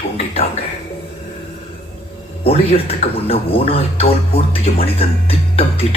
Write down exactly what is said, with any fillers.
தூங்கிட்டாங்க. ஒளியறதுக்கு முன்ன ஓனாய் தோல் போர்த்திய மனிதன் திட்டம் தீட்டி